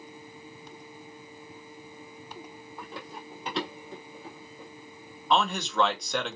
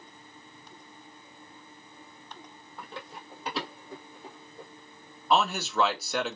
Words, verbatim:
On his right sat a